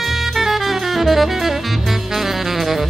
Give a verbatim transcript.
(no speech)